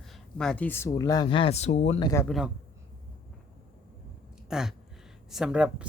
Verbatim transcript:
มาที่ศูนย์ล่างห้าศูนย์นะครับพี่น้องอ่ะสำหรับ